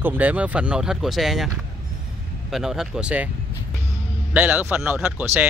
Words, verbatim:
Cùng đến với phần nội thất của xe nha. Phần nội thất của xe. Đây là cái phần nội thất của xe.